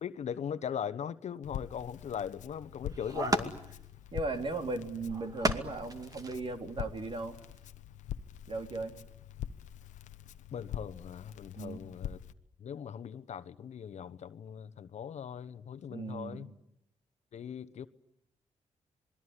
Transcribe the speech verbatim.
biết để con nó trả lời nó chứ thôi con không trả lời được nó, con nó chửi con nữa. Nhưng mà nếu mà bình bình thường nếu mà ông không đi Vũng Tàu thì đi đâu? Đi đâu chơi? Bình thường à, bình thường ừ. Nếu mà không đi Vũng Tàu thì cũng đi vòng vòng trong thành phố thôi, thành phố Hồ Chí Minh ừ. thôi. Đi kiểu